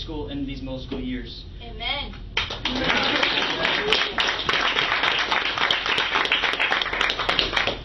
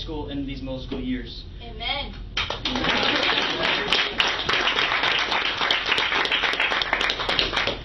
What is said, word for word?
school in these middle school years. Amen. Amen.